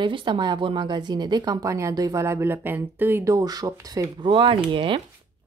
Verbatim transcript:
Revista Mai Avon Magazine de campania doi valabilă pe unu douăzeci și opt februarie.